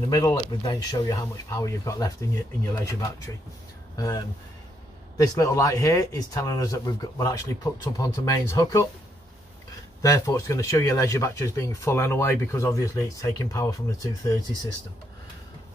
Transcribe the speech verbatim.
In the middle, it would then show you how much power you've got left in your in your leisure battery. Um, this little light here is telling us that we've got we're actually hooked up onto mains hookup. Therefore, it's going to show your leisure battery as being full anyway, because obviously it's taking power from the two thirty system.